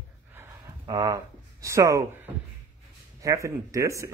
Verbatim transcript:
Uh, so having this